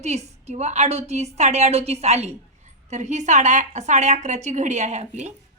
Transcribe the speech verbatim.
तीस किंवा अडोतीस साडे अडोतीस आली तर ही साडा साडे अकराची घडी आहे आपली.